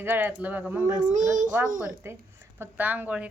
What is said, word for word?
गळ्यातलं बघा मंगळसूत्र वापरते, फक्त आंघोळ हे